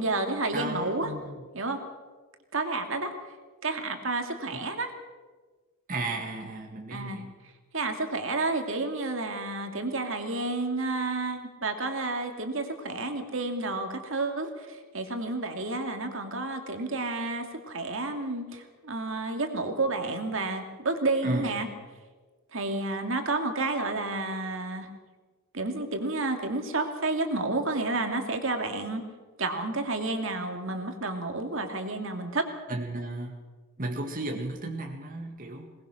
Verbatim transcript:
Giờ cái thời gian ngủ á, hiểu hông? Có cái app đó đó, cái app, a, sức khỏe đó. À, à, mình biết, À, mình biết. cái app sức khỏe đó thì, kiểu, giống như là, kiểm tra thời gian, a, và có, a, kiểm tra sức khỏe, nhịp tim đồ các thứ. Thì không những vậy á là nó còn có kiểm tra sức khỏe, ưm, ờ, giấc ngủ của bạn và bước đi nữa Ừm. nè. Thì, à, nó có một cái, gọi là, kiểm s kiểm, a, kiểm soát cái giấc ngủ, có nghĩa là nó sẽ cho bạn chọn cái thời gian nào mình bắt đầu ngủ và thời gian nào mình thức. Mình, ờ, mình cũng sử dụng cái tính năng đó, kiểu